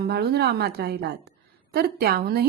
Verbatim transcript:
सांभाळून रामात राहिलात तर त्याहूनही